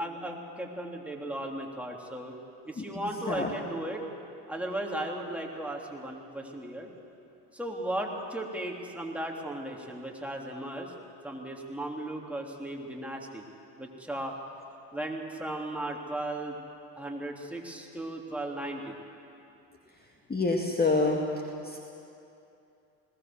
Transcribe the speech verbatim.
I've, I've kept on the table all my thoughts. So if you want to, I can do it. Otherwise, I would like to ask you one question here. So what's your take from that foundation which has emerged from this Mamluk or slave dynasty, which uh, went from uh, twelve oh six to twelve ninety? Yes, uh,